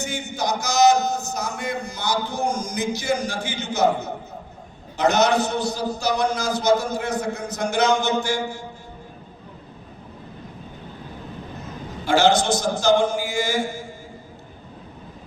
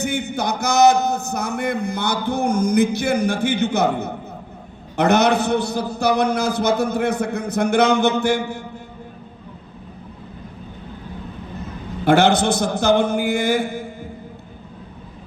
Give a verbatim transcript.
તાકાત સામે માથું નીચે નથી ઝુકાવ્યું. અઢારસો સત્તાવન ના સ્વાતંત્ર્ય સંગ્રામ વખતે અઢારસો સત્તાવન ની